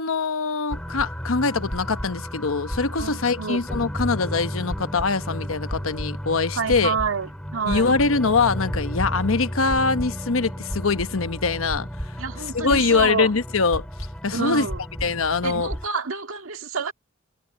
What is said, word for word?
のか考えたことなかったんですけど、それこそ最近そのカナダ在住の方、あやさんみたいな方にお会いしはいてはい言わはい。れるのはなんか、いやアメリカに住めるってすごいですねみたいな、いや、本すご当にい言われるんでそすよ。う。そうですかうん。みたいな、あえ、の同感同感です。その